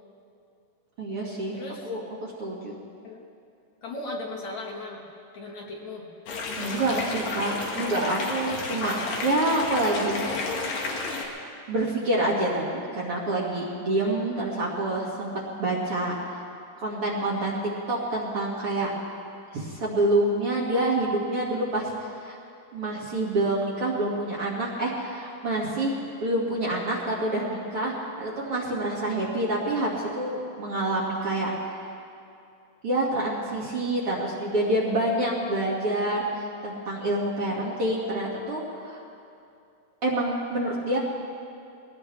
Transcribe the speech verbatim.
Oh, iya sih, aku Terus aku setuju. kamu ada masalah dengan dengan adikmu? Enggak sih Kak, enggak, aku cuma ya aku lagi berpikir aja tadi karena aku lagi diem terus aku sempet baca konten-konten TikTok tentang kayak sebelumnya dia hidupnya dulu pas masih belum nikah, belum punya anak, eh masih belum punya anak tapi udah nikah, itu tuh masih merasa happy tapi habis itu mengalami kayak ya transisi, terus juga dia banyak belajar tentang ilmu parenting, ternyata tuh emang menurut dia